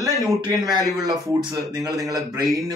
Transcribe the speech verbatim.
നല്ല nutrient value ഉള്ള foods നിങ്ങൾ നിങ്ങളുടെ ബ്രെയിനിന്